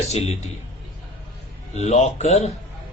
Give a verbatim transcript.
facility, locker